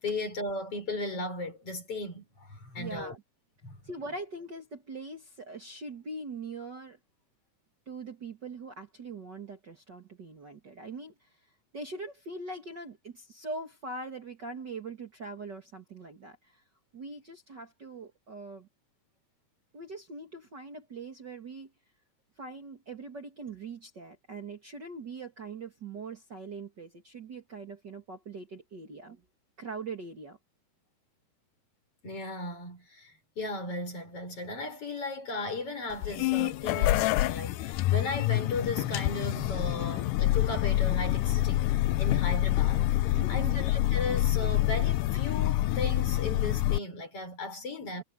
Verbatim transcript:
where the people will love it, this theme and Yeah. all. See, what I think is the place uh, should be near to the people who actually want that restaurant to be invented. I mean, they shouldn't feel like, you know, it's so far that we can't be able to travel or something like that. We just have to, uh, we just need to find a place where we find everybody can reach there, and it shouldn't be a kind of more silent place. It should be a kind of, you know, populated area, crowded area. Yeah, yeah, well said, well said. And I feel like uh, I even have this uh, thing in my mind. When I went to this kind of uh, like Tukapet or high-tech city in Hyderabad, I feel like there is uh, very few things in this theme. Like I've, I've seen them,